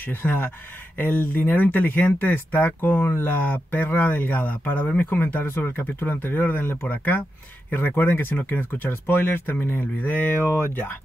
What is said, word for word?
La, el dinero inteligente está con la perra delgada. Para ver mis comentarios sobre el capítulo anterior, denle por acá. Y recuerden que si no quieren escuchar spoilers, terminen el video ya.